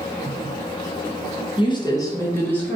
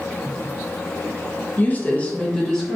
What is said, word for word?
Use this when to describe